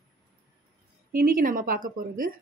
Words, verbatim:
இன்றைக்கி நம்ம பார்க்க போகிறது